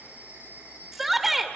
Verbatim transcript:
Stop it!